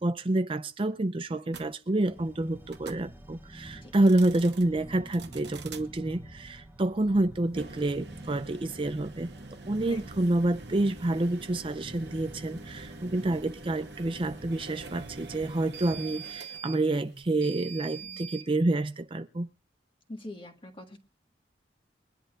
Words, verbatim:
পছন্দের কাজটাও কিন্তু শখের কাজগুলো অন্তর্ভুক্ত করে রাখবো। তাহলে হয়তো যখন লেখা থাকবে, যখন রুটিনে, তখন হয়তো দেখলে করাটা ইজিয়ার হবে। তো অনেক ধন্যবাদ। বেশ ভালো কিছু সাজেশন দিয়েছেন। আমি কিন্তু আগে থেকে আরেকটু বেশি আত্মবিশ্বাস পাচ্ছি যে হয়তো আমি আমার এই একঘেয়ে লাইফ থেকে বের হয়ে আসতে পারবো। জি, আপনার কথা